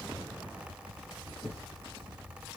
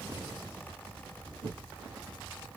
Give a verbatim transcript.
(no speech)